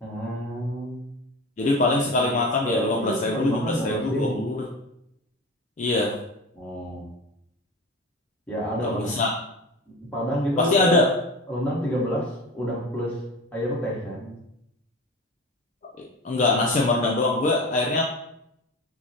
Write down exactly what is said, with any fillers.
Oh. Jadi paling sekali makan ya lima belas ribu, lima belas ribu, dua puluh dah. Iya. Oh. Ya ada Nggak Padang. bisa. Padang kita Pasti ada. rendang tiga belas udah plus air teh kan. Enggak, nasi sama rendang doang. Gue airnya